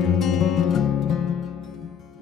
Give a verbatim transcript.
(no speech)